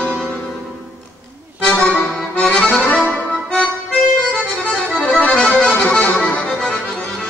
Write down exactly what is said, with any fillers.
(no speech)